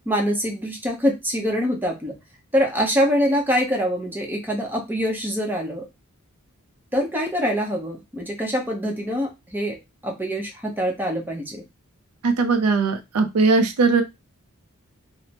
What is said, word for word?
मानसिकदृष्ट्या खच्चीकरण होतं आपलं. तर अशा वेळेला काय करावं? म्हणजे एखादं अपयश जर आलं, तर काय करायला हवं? म्हणजे कशा पद्धतीनं हे अपयश हाताळता आलं पाहिजे? आता बघा, अपयश तर